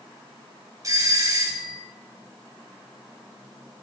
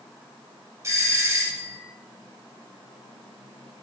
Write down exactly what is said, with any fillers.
(no speech)